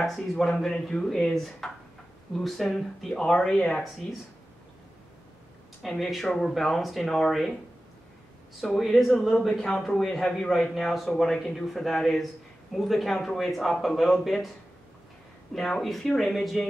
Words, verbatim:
axes, what I'm going to do is loosen the R A axes and make sure we're balanced in R A. So it is a little bit counterweight heavy right now, so what I can do for that is move the counterweights up a little bit. Now if you're imaging